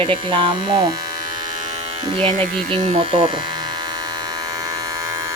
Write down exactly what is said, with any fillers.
reklamo. Hindi yan nagiging motor.